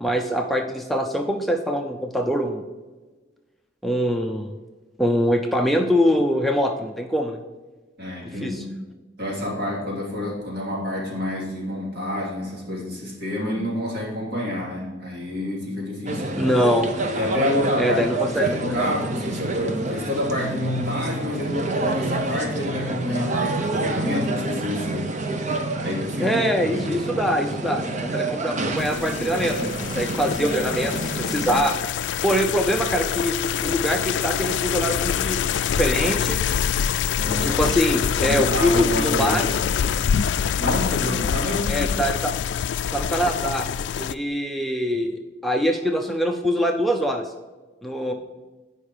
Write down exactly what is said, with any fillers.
Mas a parte de instalação, como que você vai instalar um computador, um, um, um equipamento remoto? Não tem como, né? É, difícil. Então essa parte, quando, for, quando é uma parte mais de montagem, essas coisas do sistema, ele não consegue acompanhar, né? Aí fica difícil. Não. É, daí não consegue. Ah, mas toda a parte de montagem, essa parte ele vai acompanhar a parte de treinamento. É, isso, isso dá, isso dá. Ele acompanhar a parte de treinamento. Tem que fazer o treinamento, precisar. Porém, o problema, cara, é que o lugar que está tem um funcionário muito diferente. Tipo assim, é, o fio não bate. É, tá, tá, tá no Canadá. E aí acho que, se não me engano, o fuso lá é duas horas. No,